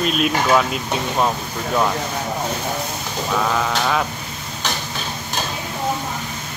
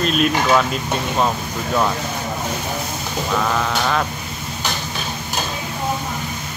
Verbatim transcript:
มีลิ้นก่อนนิดนึงความสุดยอดมา